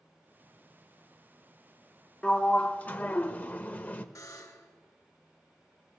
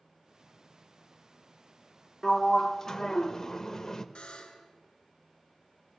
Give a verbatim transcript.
Your place.